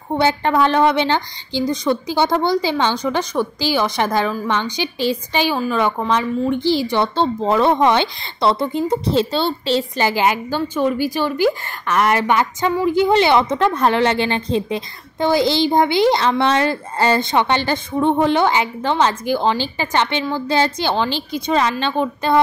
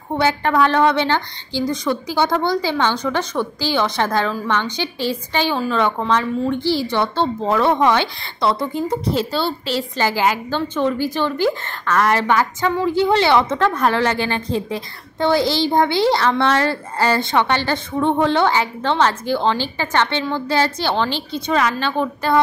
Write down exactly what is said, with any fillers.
খুব একটা ভালো হবে না, কিন্তু সত্যি কথা বলতে মাংসটা সত্যিই অসাধারণ। মাংসের টেস্টটাই অন্যরকম। আর মুরগি যত বড় হয় তত কিন্তু খেতেও টেস্ট লাগে, একদম চর্বি চর্বি। আর বাচ্চা মুরগি হলে অতটা ভালো লাগে না খেতে। তো এইভাবেই আমার সকালটা শুরু হলো। একদম আজকে অনেকটা চাপের মধ্যে আছি, অনেক কিছু রান্না করতে হবে।